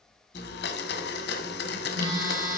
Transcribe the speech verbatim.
(no speech)